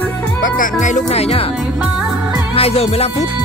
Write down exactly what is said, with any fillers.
Bắc Kạn ngay lúc này nhá. hai giờ mười lăm phút.